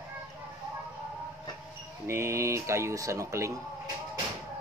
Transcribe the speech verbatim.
Ini kayu senokling.